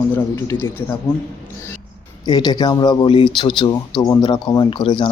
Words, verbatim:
বন্ধুরা ভিডিওটি দেখতে থাকুন। এইটাকে আমরা বলি ছুঁচো। তো বন্ধুরা কমেন্ট করে জানান।